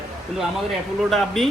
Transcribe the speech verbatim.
কিন্তু আমাদের অ্যাপোলোটা আপনি